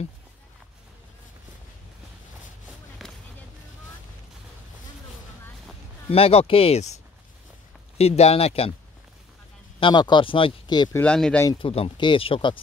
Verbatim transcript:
Meg a kéz. Hidd el nekem. Nem akarsz nagy képű lenni, de én tudom. Kéz sokat